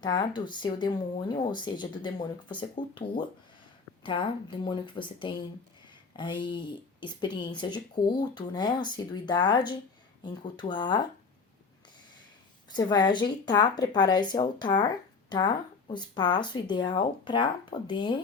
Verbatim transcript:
tá? Do seu demônio, ou seja, do demônio que você cultua, tá? Demônio que você tem aí experiência de culto, né? Assiduidade em cultuar. Você vai ajeitar, preparar esse altar, tá? O espaço ideal para poder